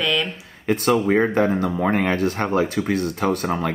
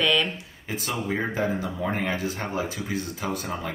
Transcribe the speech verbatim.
Babe. It's so weird that in the morning I just have like two pieces of toast and I'm like,